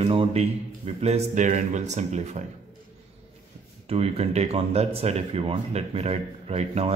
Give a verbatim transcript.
You know D, we place there and we'll simplify. two you can take on that side if you want. Let me write right now